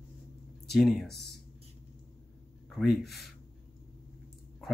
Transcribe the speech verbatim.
genius, grief,